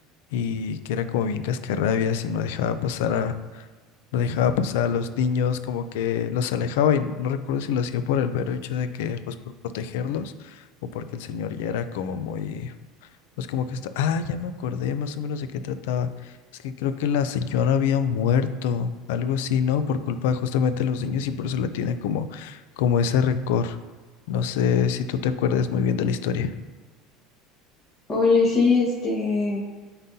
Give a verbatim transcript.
y que era como bien cascarrabias y no dejaba pasar a, no dejaba pasar a los niños, como que los alejaba y no recuerdo si lo hacía por el mero hecho de que, pues por protegerlos o porque el señor ya era como muy, pues como que está, ah, ya me acordé más o menos de qué trataba. Es que creo que la señora había muerto, algo así, ¿no? Por culpa justamente de los niños y por eso le tiene como, como ese rencor. No sé si tú te acuerdas muy bien de la historia. Oye, sí, este.